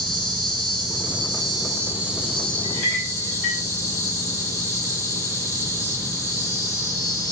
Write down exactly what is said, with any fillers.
(no speech)